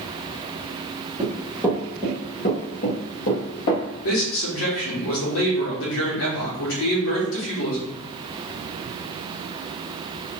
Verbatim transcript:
This subjection was the labor of the German epoch which gave birth to feudalism.